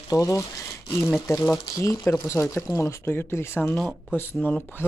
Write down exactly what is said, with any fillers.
todo y meterlo aquí, pero pues ahorita como lo estoy utilizando pues no lo puedo